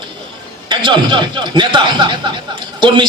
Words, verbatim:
একজন নেতা কর্মী